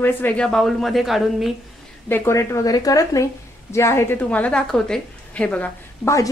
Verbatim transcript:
वेळेस वेगळ्या बाउल मध्ये काढून मी डेकोरेट वगैरे करत नाही, जे आहे ते तुम्हाला दाखवते. हे बघा भाजी